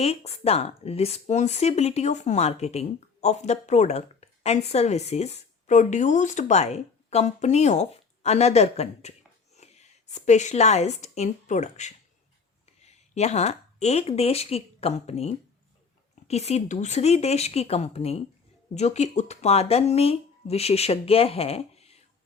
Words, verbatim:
takes the responsibility of marketing of the product and services produced by company of another country specialized in production. यहाँ एक देश की company किसी दूसरी देश की कंपनी जो कि उत्पादन में विशेषज्ञ है